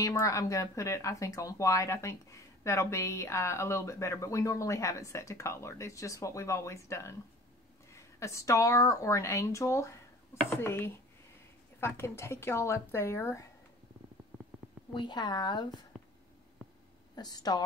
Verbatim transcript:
camera, I'm going to put it, I think, on white. I think that'll be uh, a little bit better, but we normally have it set to colored. It's just what we've always done. A star or an angel. Let's see if I can take y'all up there. We have a star.